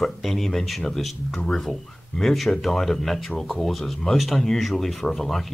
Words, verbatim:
for any mention of this drivel. Mircea died of natural causes, most unusually for a Wallachian